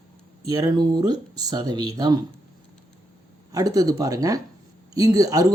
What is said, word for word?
இருநூறு சதவீதம். அடுத்தது பாருங்கள், இங்கு அறுபது